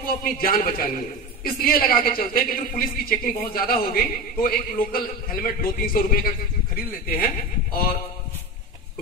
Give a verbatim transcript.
को अपनी जान बचानी है, इसलिए लगा के चलते हैं कि अगर पुलिस की चेकिंग बहुत ज्यादा हो गई तो एक लोकल हेलमेट दो तीन सौ रुपए का खरीद लेते हैं और